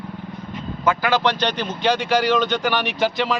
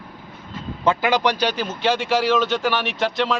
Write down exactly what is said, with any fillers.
ಪಟ್ಟಣ ಪಂಚಾಯತಿ ಮುಖ್ಯಾಧಿಕಾರಿಗಳ ಜೊತೆ ನಾನು ಈಗ ಚರ್ಚೆ ಮಾಡಿ